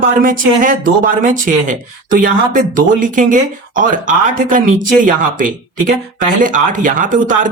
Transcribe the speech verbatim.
बार में छह है, दो बार में छह है, तो यहां पे दो लिखेंगे और आठ का नीचे यहां पे, ठीक है, पहले आठ यहां पे उतार